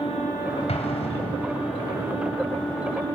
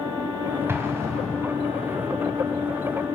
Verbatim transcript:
(no speech)